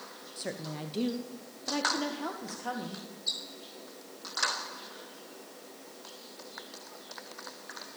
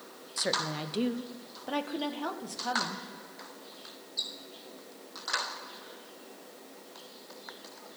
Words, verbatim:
Certainly I do, but I cannot help his coming.